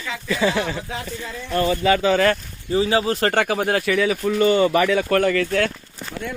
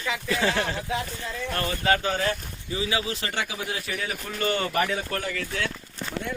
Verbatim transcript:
ಒದ್ಲಾಡ್ತವ್ರೆ. ಇವ್ ಇನ್ನೊಬ್ರು ಸ್ವೆಟರ್ ಹಾಕೊಂಡ್ ಬಂದಿಲ್ಲ, ಚಳಿಯಲ್ಲಿ ಫುಲ್ ಬಾಡಿ ಎಲ್ಲ ಕೋಲ್ಡ್ ಆಗೈತೆ.